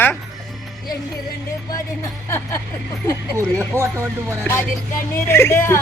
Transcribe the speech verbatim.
ரெண்டு ரெண்டு பதினாறு